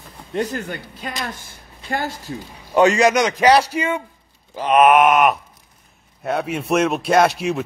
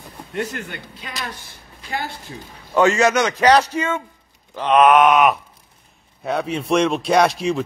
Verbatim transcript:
This is a cash, cash cube. Oh, you got another cash cube? Ah, happy inflatable cash cube with